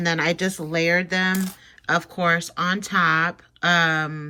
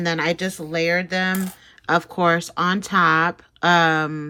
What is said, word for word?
And then I just layered them, of course, on top. Um,